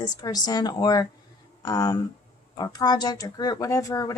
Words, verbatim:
this person or um, or project or group, whatever, whatever.